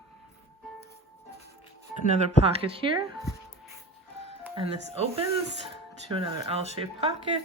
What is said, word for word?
Another pocket here, and this opens to another L-shaped pocket.